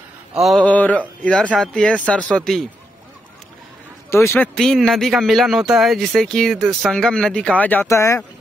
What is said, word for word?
और इधर से आती है सरस्वती। तो इसमें तीन नदी का मिलन होता है जिसे कि संगम नदी कहा जाता है।